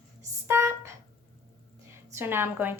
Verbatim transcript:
stop. So now I'm going